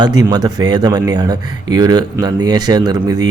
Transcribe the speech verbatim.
അതിമത ഭേദമന്യാണ് ഈ ഒരു നന്ദികേശ നിർമ്മിതി